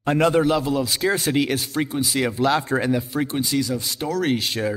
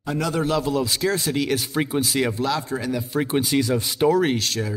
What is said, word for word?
Another level of scarcity is frequency of laughter and the frequencies of stories shared.